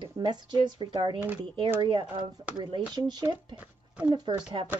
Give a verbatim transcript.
messages regarding the area of relationship in the first half of